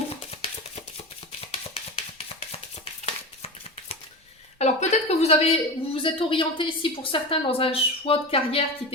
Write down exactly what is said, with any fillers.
Alors peut-être que vous avez, vous vous êtes orienté ici pour certains dans un choix de carrière qui